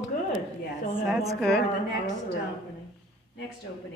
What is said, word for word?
Good. Yes. So that's good. For the next, um, next opening.